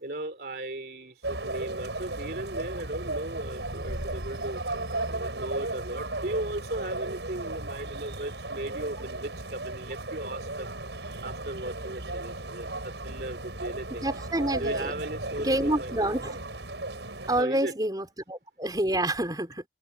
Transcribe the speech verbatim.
You know, I should name not. So here and there, I don't know if you are able to you know know it or not. Do you also have anything in the mind, you know, which made you, I mean, which I mean, left you awestruck after watching a series, a a thriller, could be anything. Do you Definitely. have any story in Game your of mind? Thrones. How is Always it? Game of Thrones. Yeah.